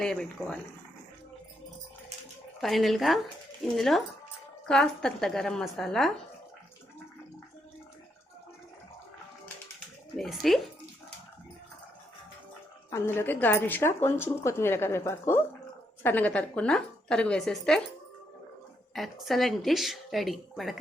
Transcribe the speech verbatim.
వేయబెట్టుకోవాలి. ఫైనల్గా ఇందులో కాస్తంత గరం మసాలా వేసి అందులోకి గార్నిష్గా కొంచెం కొత్తిమీర కరివేపాకు సన్నగా తరుక్కున్న తరుగు వేసేస్తే ఎక్సలెంట్ డిష్ రెడీ. వడక